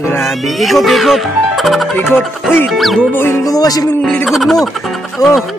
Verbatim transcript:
Grabe. Ikot, ikot. Ikot. Uy, lumabas yung likod mo. Oh.